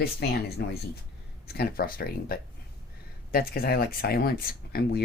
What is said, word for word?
This fan is noisy. It's kind of frustrating, but that's because I like silence. I'm weird.